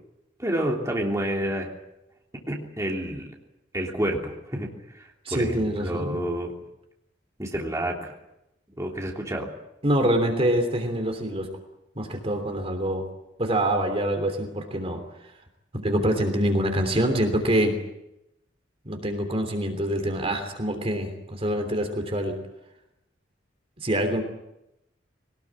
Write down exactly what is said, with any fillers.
pero también mueve el, el cuerpo. Por Sí, tienes razón. ejemplo, mister Black, o que se ha escuchado. No, realmente este género sí lo escucho, más que todo cuando salgo pues a bailar algo así, porque no, no tengo presente ninguna canción, siento que no tengo conocimientos del tema. Ah, es como que solamente la escucho al, si algo.